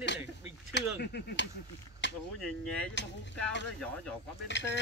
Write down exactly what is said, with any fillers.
Thế này bình thường. Mà hú nhẹ nhẹ chứ mà hú cao nó giỏ giỏ quá bên tê.